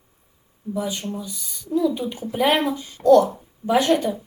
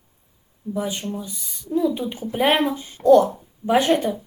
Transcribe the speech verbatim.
Бачимо. Ну, тут купляємо. О, бачите?